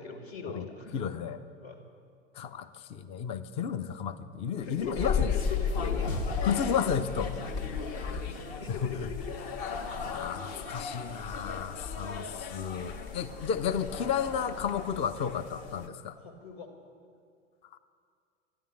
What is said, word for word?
ヒーローでした。ヒーローですね。カマキリね、今生きてるんですか、カマキリって。いる、いる、いますね。普通にいますね、きっと。懐かしいな、算数。え、じゃあ逆に嫌いな科目とか教科だったんですか？国語。